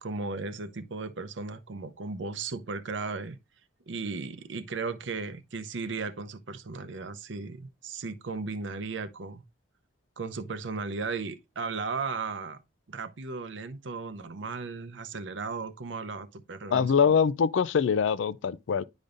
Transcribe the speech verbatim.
como de ese tipo de personas como con voz súper grave y, y creo que, que sí iría con su personalidad, sí, sí combinaría con, con su personalidad y hablaba rápido, lento, normal, acelerado, ¿cómo hablaba tu perro en ese Hablaba momento? un poco acelerado, tal cual.